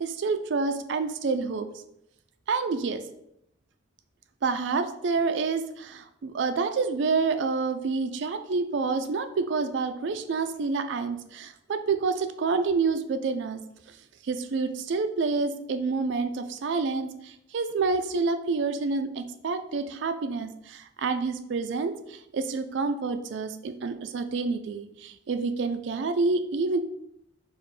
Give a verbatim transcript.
still trusts, and still hopes. And yes, perhaps there is uh, that is where uh, we gently pause, not because Balakrishna's Leela ends, but because it continues within us. His flute still plays in moments of silence, his smile still appears in unexpected happiness, and his presence still comforts us in uncertainty. If we can carry even